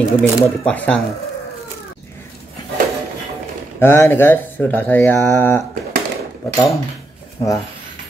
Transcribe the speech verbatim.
minggu-minggu mau dipasang. Nah ini guys, sudah saya potong. Wah,